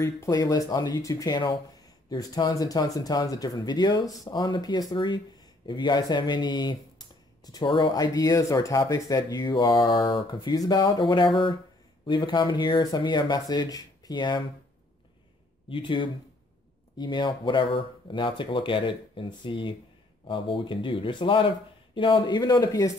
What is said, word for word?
playlist on the YouTube channel. There's tons and tons and tons of different videos on the P S three. If you guys have any tutorial ideas or topics that you are confused about or whatever, leave a comment here, send me a message, P M, YouTube, email, whatever, and I'll take a look at it and see uh, what we can do. There's a lot of, you know, even though the P S